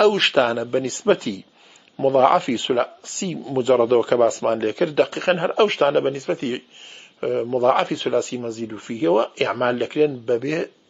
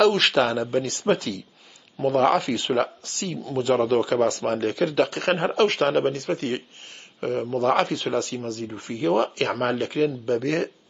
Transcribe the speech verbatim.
أو شتانە بنسبة مضاعفي ثلاثي مجرد وكباسمان لكر دقيقا هر أو شتانە بنسبة مضاعفي ثلاثي مزيد فيه وإعمال لكرين ببه